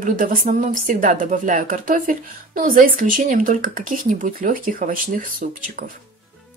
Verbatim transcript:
блюда в основном всегда добавляю картофель, ну, за исключением только каких-нибудь легких овощных супчиков.